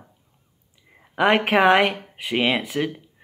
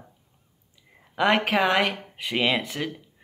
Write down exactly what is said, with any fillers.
"Okay," she answered.